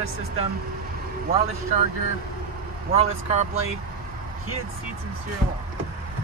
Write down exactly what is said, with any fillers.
system, wireless charger, wireless CarPlay, heated seats and steering wheel.